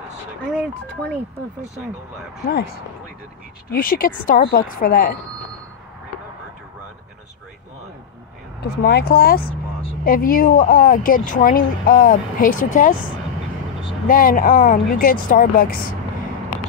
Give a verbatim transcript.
I made it to twenty for the first time. Nice. You should get Starbucks for that. Because my class, if you uh, get twenty uh, pacer tests, then um, you get Starbucks.